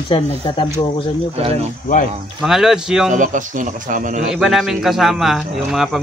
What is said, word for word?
Minsan nagtatampo ako sa inyo. Pero ano? Why? Uh, mga lods, yung, sa wakas, no, nakasama na yung iba namin kasama, yung mga